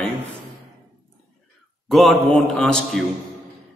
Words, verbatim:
God won't ask you